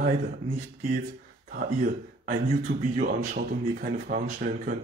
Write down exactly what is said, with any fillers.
leider nicht geht, da ihr ein YouTube-Video anschaut und mir keine Fragen stellen könnt.